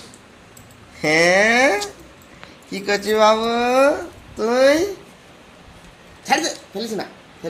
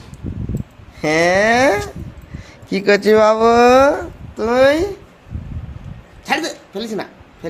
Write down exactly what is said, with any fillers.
হ্যাঁ কি করছিস বাবু তুই? ছাড় দে, ফেলিস না।